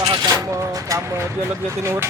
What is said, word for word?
काम काम जलद गतीने होत